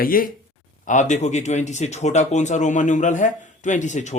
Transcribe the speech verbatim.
ये आप देखोगे ट्वेंटी से छोटा कौन सा रोमन न्यूमरल है, ट्वेंटी से छोटा